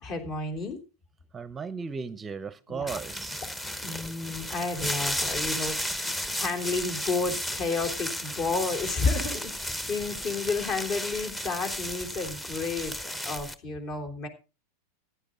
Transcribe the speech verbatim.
Hermione. Hermione Ranger, of Yeah. Mm, I love her, you know, handling both chaotic boys in single-handedly. That needs a great of, you know, men.